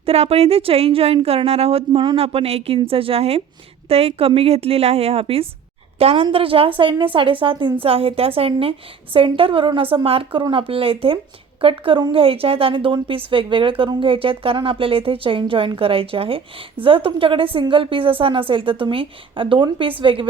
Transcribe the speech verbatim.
तर आपण इथे चेन जॉईन करणार आहोत म्हणून आपण एक इंच जे आहे ते कमी घेतलेला आहे हा पीस. त्यानंतर ज्या साईडने साडेसात इंच आहे त्या साईडने सेंटरवरून असं मार्क करून आपल्याला इथे कट करून घ्यायचे आहेत आणि दोन पीस वेगवेगळे करून घ्यायचे आहेत, कारण आपल्याला इथे चेन जॉईन करायचे आहे. जर तुमच्याकडे सिंगल पीस असा नसेल तर तुम्ही दोन पीस वेगवेगळे